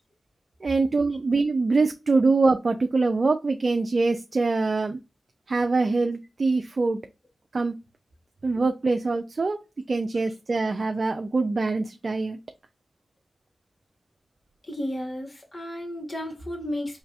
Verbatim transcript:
And to be brisk to do a particular work, we can just uh, have a healthy food. Com- Workplace also, we can just uh, have a good balanced diet. Yes, and junk food makes